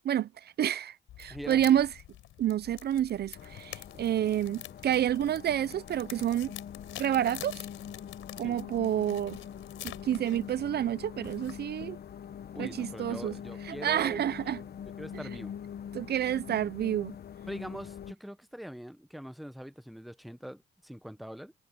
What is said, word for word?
Bueno, Hierarchy. podríamos, no sé pronunciar eso, em, que hay algunos de esos, pero que son re baratos, como por quince mil pesos la noche, pero eso sí, re Uy, no, pero yo, chistosos. yo quiero, yo quiero estar vivo. Tú quieres estar vivo. Pero digamos, yo creo que estaría bien quedarnos en esas habitaciones de ochenta cincuenta dólares.